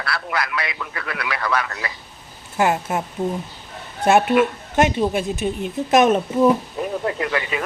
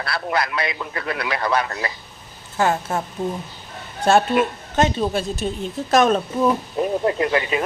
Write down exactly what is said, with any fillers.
หาเบิ่งร้านไม่เบิ่งซะเกินไม่หาว่างหั่นแหละค่ะครับปู่สาธุค่อยถูกก็สิถูกอีกคือเก่าล่ะปู่เออค่อยถูกก็สิ